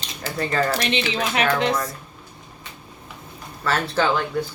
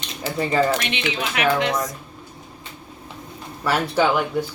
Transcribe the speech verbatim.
I think I got Randy, the super sour one. Mine's got like this